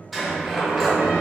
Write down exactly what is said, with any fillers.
(no speech)